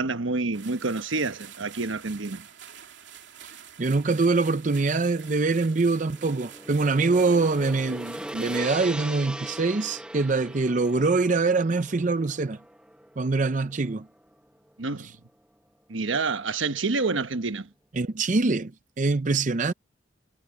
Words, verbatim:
bandas muy, muy conocidas aquí en Argentina. Yo nunca tuve la oportunidad de, de ver en vivo tampoco. Tengo un amigo de mi, de mi edad, yo tengo veintiséis, que, que logró ir a ver a Memphis La Blusera cuando era más chico. No, mirá, ¿allá en Chile o en Argentina? En Chile, es impresionante.